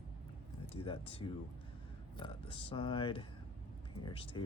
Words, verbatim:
I'm gonna do that to uh, the side. Painter's tape.